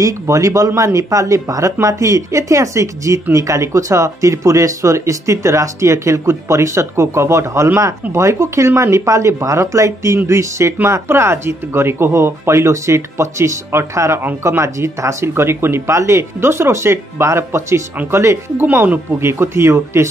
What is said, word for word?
League भलिबलमा नेपालले भारतमाथि ऐतिहासिक जित निकालेको छ। त्रिपुरेश्वर स्थित राष्ट्रिय खेलकुद परिषदको कबड हलमा भएको खेलमा नेपालले भारतलाई तीन दुई सेटमा पराजित गरेको हो। पहिलो सेट पच्चीस अठार अंकमा जित हासिल गरेको नेपालले दोस्रो सेट बाह्र पच्चीस अंकले गुमाउनु पुगेको थियो।